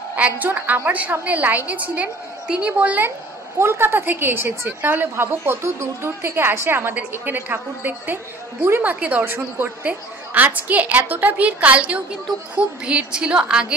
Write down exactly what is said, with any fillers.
একজন আমার সামনে লাইনে ছিলেন, তিনি বললেন কলকাতা থেকে এসেছে। তাহলে ভাবো কত দূর দূর থেকে আসে আমাদের এখানে ঠাকুর দেখতে, বুড়ি মাকে দর্শন করতে। আজকে এতটা ভিড়, কালকেও কিন্তু খুব ভিড় ছিল। আগে